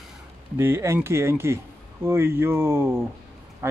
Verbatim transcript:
The Enki Enki. Oh yo.